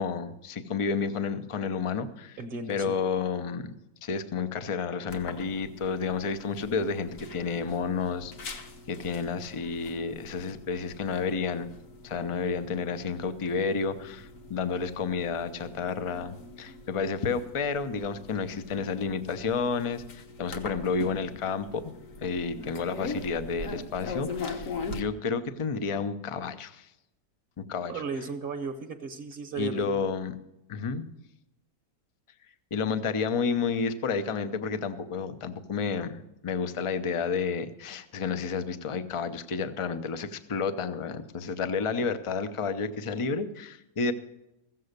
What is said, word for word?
sí conviven bien con el, con el humano, Entiendo, sí. pero mm, sí es como encarcelar a los animalitos. Digamos, he visto muchos videos de gente que tiene monos, que tienen así esas especies que no deberían, o sea, no deberían tener así en cautiverio, dándoles comida chatarra. Me parece feo, pero digamos que no existen esas limitaciones. Digamos que, por ejemplo, vivo en el campo y tengo la Okay. facilidad del That, that was espacio. the part one. Yo creo que tendría un caballo, un caballo. Órale, es un caballo, fíjate, sí, sí, Y estaría bien. lo, ujú, y lo montaría muy, muy esporádicamente porque tampoco, tampoco me, me gusta la idea de, es que no sé si has visto, hay caballos que ya realmente los explotan, ¿verdad? Entonces darle la libertad al caballo de que sea libre y de